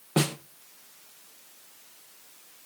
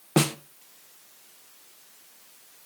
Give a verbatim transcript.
(no speech)